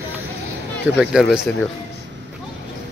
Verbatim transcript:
köpekler besleniyor.